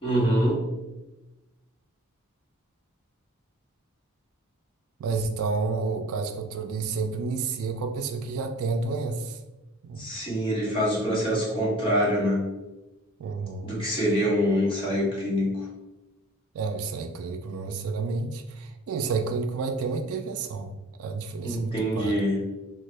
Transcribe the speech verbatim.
Mas então o caso de controle sempre inicia com a pessoa que já tem a doença. Sim, ele faz o processo contrário, né? Uhum. Do que seria um ensaio clínico. É, o ensaio clínico não necessariamente. E o ensaio clínico vai ter uma intervenção. A diferença é muito clara. Entendi.